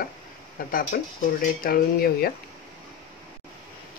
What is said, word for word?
आता आपण कुरडई तळून घेऊया।